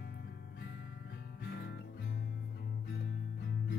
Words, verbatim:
(no speech)